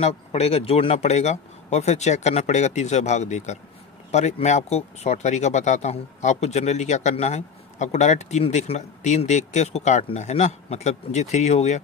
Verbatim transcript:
पड़ेगा, जोड़ना पड़ेगा और फिर चेक करना पड़ेगा तीन से भाग देकर। पर मैं आपको शॉर्ट तरीका बताता हूँ। आपको जनरली क्या करना है, आपको डायरेक्ट तीन देखना, तीन देख के उसको काटना है ना, मतलब ये थ्री हो गया,